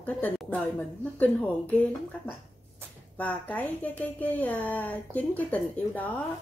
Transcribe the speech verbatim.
cái tình cuộc đời mình nó kinh hồn ghê lắm các bạn. Và cái cái cái cái uh, chính cái tình yêu đó